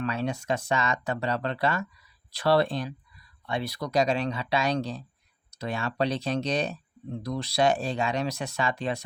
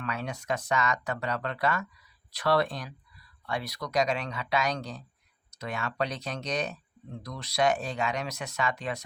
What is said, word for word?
Minus का सात बराबर का छः एन। अब इसको क्या करेंगे, हटाएंगे तो यहाँ पर लिखेंगे दो सौ ग्यारह में से सात या